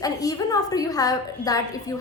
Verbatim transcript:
And even after you have that, if you